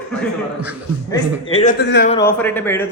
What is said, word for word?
എഴുപത്തഞ്ച് ശതമാനം ഓഫർ ആയിട്ട്